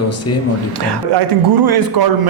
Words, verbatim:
Same or different? I think guru is called